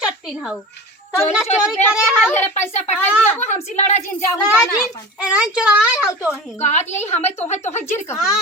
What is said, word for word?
चट्टिन हौ तुम ना चोरी करे हौ मेरे पैसा पटा दिया वो हमसे लड़ा जिन जाऊ जाना अपन एना चोराए हौ तो ही कह दिए हमें तो है तो है जिर का